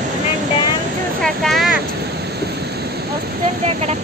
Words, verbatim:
మేము డ్యామ్ చూసాక వస్తుంటే అక్కడ